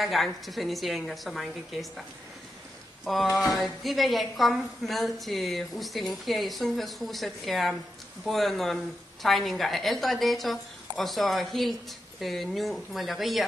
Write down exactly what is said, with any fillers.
gang til ferniseringer, så mange gæster. Og det, hvad jeg kom med til udstillingen her i Sundhedshuset, er både nogle tegninger af ældre dato, og så helt øh, nye malerier